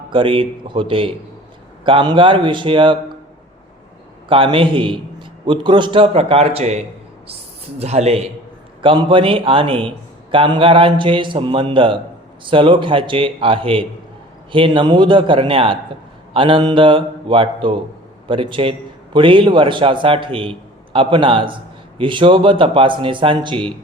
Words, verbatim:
करीत होते. कामगार विषयक कामेही उत्कृष्ट प्रकारचे झाले. कंपनी आणि कामगारांचे संबंध सलोख्याचे आहेत हे नमूद करण्यात आनंद वाटतो. परिच्छेद पुढील वर्षासाठी आपणास हिशोब तपासणीसांची